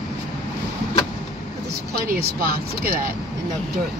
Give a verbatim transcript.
There's plenty of spots. Look at that in the dirt.